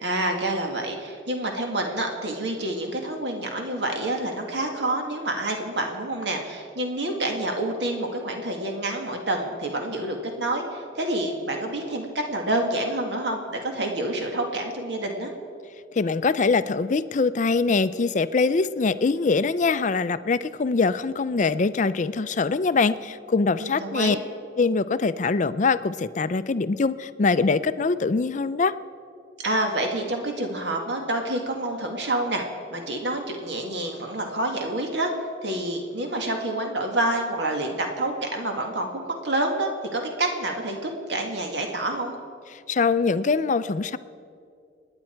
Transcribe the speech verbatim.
À, ra là vậy. Nhưng mà theo mình á, thì duy trì những cái thói quen nhỏ như vậy á, là nó khá khó nếu mà ai cũng bận, đúng không nè? Nhưng nếu cả nhà ưu tiên một cái khoảng thời gian ngắn mỗi tuần thì vẫn giữ được kết nối. Thế thì bạn có biết thêm cái cách nào đơn giản hơn nữa không để có thể giữ sự thấu cảm trong gia đình á? Thì bạn có thể là thử viết thư tay nè, chia sẻ playlist nhạc ý nghĩa đó nha, hoặc là lập ra cái khung giờ không công nghệ để trò chuyện thật sự đó nha bạn. Cùng đọc Ừm, sách đồng nè, ý. phim rồi có thể thảo luận á, cũng sẽ tạo ra cái điểm chung mà để kết nối tự nhiên hơn đó. À, vậy thì trong cái trường hợp á, đôi khi có mâu thuẫn sâu nè, mà chỉ nói chuyện nhẹ nhàng vẫn là khó giải quyết á, thì nếu mà sau khi hoán đổi vai hoặc là luyện tập thấu cảm mà vẫn còn khúc mắc lớn đó, thì có cái cách nào có thể giúp cả nhà giải tỏa không? Sau những cái mâu thuẫn